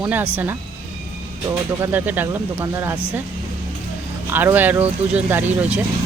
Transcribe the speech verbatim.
মনে আসছে না, তো দোকানদারকে ডাকলাম, দোকানদার আসছে, আরও আরও দুজন দাঁড়িয়ে রয়েছে।